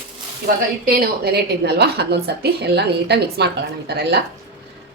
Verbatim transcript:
ಇವಾಗ ಹಿಟ್ಟೇನು ನೆನೆ ಇಟ್ಟಿದ್ನಲ್ವ ಅದನ್ನೊಂದು ಸರ್ತಿ ಎಲ್ಲ ನೀಟಾಗಿ ಮಿಕ್ಸ್ ಮಾಡ್ಕೊಳ್ಳೋಣ ಈ ಥರ ಎಲ್ಲ